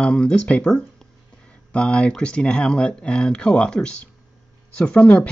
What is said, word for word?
um, this paper by Christina Hamlet and co-authors. So from their